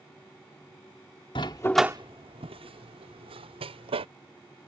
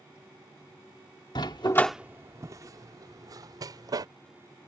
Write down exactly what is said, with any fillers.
(no speech)